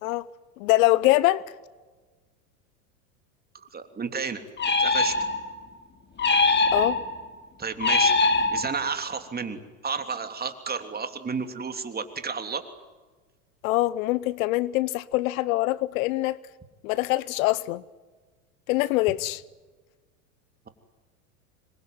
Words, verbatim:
اه ده لو جابك. انتهينا، اتقفشت. اه طيب ماشي، اذا انا احرف منه اعرف اهكر واخد منه فلوسه واتكل على الله. اه وممكن كمان تمسح كل حاجة وراك وكأنك ما دخلتش اصلا، كأنك ما جيتش.